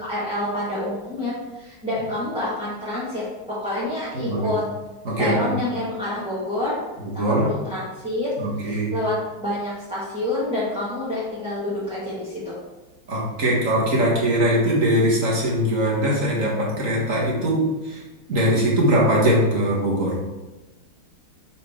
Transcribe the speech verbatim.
K R L pada umumnya, dan kamu nggak akan transit. Pokoknya ikut okay. peron yang yang mengarah Bogor, kamu transit, okay. lewat banyak stasiun, dan kamu udah tinggal duduk aja di situ. Oke, kalau kira-kira itu dari stasiun Juanda saya dapat kereta itu, dari situ berapa jam ke Bogor?